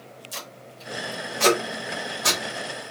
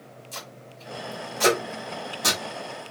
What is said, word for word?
(no speech)